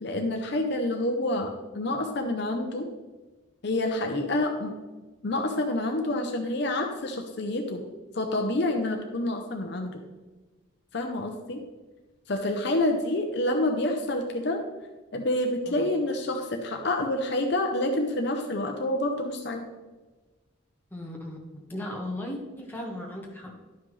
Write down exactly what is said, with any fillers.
لأن الحاجة اللي هو ناقصة من عنده هي الحقيقة ناقصة من عنده عشان هي عكس شخصيته، فطبيعي إنها تكون ناقصة من عنده. فاهمة قصدي؟ ففي الحالة دي لما بيحصل كده بتلاقي إن الشخص اتحقق له الحاجة، لكن في نفس الوقت هو برضه مش سعيد. لا والله فعلا عندك حق.